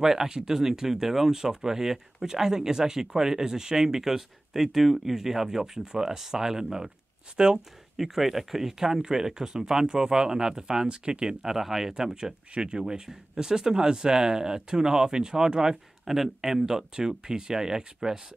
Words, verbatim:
Right actually doesn't include their own software here, which I think is actually quite a, is a shame, because they do usually have the option for a silent mode. Still, you create a you can create a custom fan profile and have the fans kick in at a higher temperature should you wish. The system has a two and a half inch hard drive and an M dot two P C I Express